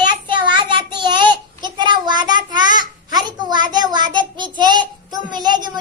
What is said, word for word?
से आवाज आती है कि तेरा वादा था, हर एक वादे वादे पीछे तुम मिलेगी